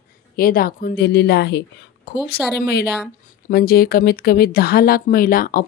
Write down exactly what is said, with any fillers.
हे दाखवून दिलेलं आहे. खूप साऱ्या महिला म्हणजे कमीत कमी दहा लाख महिला